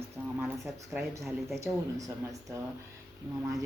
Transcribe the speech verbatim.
आम्हाला सबस्क्राईब झाले त्याच्यावरून समजतं किंवा माझे